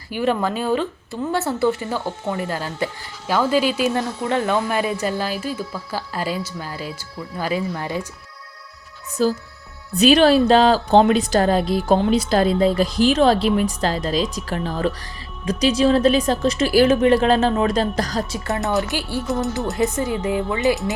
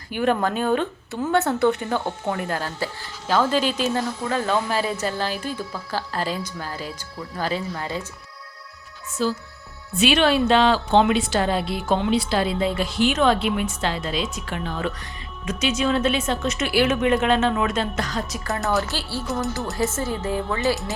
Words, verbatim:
ಇವರ ಮನೆಯವರು ತುಂಬ ಸಂತೋಷದಿಂದ ಒಪ್ಕೊಂಡಿದ್ದಾರಂತೆ. ಯಾವುದೇ ರೀತಿಯಿಂದನೂ ಕೂಡ ಲವ್ ಮ್ಯಾರೇಜ್ ಅಲ್ಲ ಇದು, ಇದು ಪಕ್ಕ ಅರೇಂಜ್ ಮ್ಯಾರೇಜ್ ಕೂಡ arrange marriage. So ಝೀರೋಯಿಂದ comedy star ಆಗಿ, ಕಾಮಿಡಿ ಸ್ಟಾರಿಂದ ಈಗ ಹೀರೋ ಆಗಿ ಮಿಂಚ್ತಾ ಇದ್ದಾರೆ ಚಿಕ್ಕಣ್ಣ ಅವರು. ವೃತ್ತಿ ಜೀವನದಲ್ಲಿ ಸಾಕಷ್ಟು ಏಳು ಬೀಳುಗಳನ್ನು ನೋಡಿದಂತಹ ಚಿಕ್ಕಣ್ಣ ಅವರಿಗೆ ಈಗ ಒಂದು ಹೆಸರಿದೆ, ಒಳ್ಳೆ